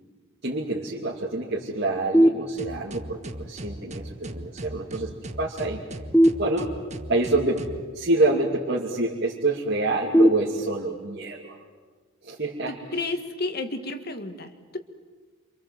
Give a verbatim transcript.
Tienen que decirla, o sea, tienen que decirle a alguien o hacer algo porque, pues, sienten eso que deben hacerlo. Entonces, ¿qué pasa ahí? Bueno, ahí es donde sí realmente puedes decir, ¿esto es real o es solo miedo? ¿Tú crees que? Eh, te quiero preguntar, ¿tú